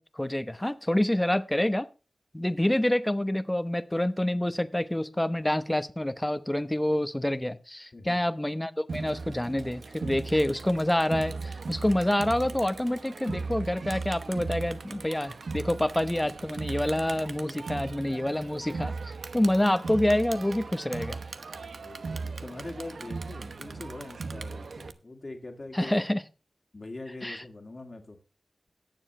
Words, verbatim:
खोजेगा, हाँ, थोड़ी-सी शरारत करेगा। ध धीरे-धीरे कम होगी, देखो अब मैं तुरंत तो नहीं बोल सकता कि उसको आपने डांस क्लास में रखा और तुरंत ही वो सुधर गया। हुँ, क्या हुँ। है, आप महीना दो महीना उसको जाने दें, फिर देखें उसको मज़ा आ रहा है, उसको मज़ा आ रहा होगा तो ऑटोमेटिक देखो घर पे आके आपको ही बताएगा, भैया देखो पापा जी आज तो मैंने ये वाला मूव सीखा, आज मैंने ये वाला मूव सीखा। तो मज़ा आपको भी आएगा और वो भी खुश रहेगा। तुम्हारे जो दोस्त हैं, उनसे बड़ा इंस्पायर है। वो तो ये कहता है कि भैया के जैसे बनूँगा मैं तो।